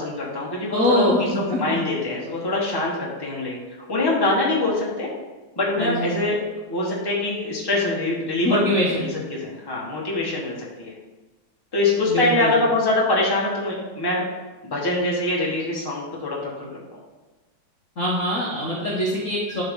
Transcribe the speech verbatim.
पसंद करता हूँ क्योंकि वो थोड़ा ओह! पीस ऑफ माइंड देते हैं, वो थोड़ा शांत रखते हैं मुझे। उन्हें हम गाना नहीं बोल सकते, बट उन्हें हाँ हम जी। ऐसे बोल सकते हैं कि स्ट्रेस रिली रिलीवर मिल मोटिवेशन। सकती है हाँ, मोटिवेशन मिल सकती है। तो इस उस टाइम पे बिल्कुल। अगर मैं बहुत ज़्यादा परेशान हूँ, तो मैं मैं भजन जैसे ये रिलीजियस सॉन्ग को थोड़ा प्रेफ़र करता हूँ। हाँ, हाँ, मतलब जैसे कि एक सॉ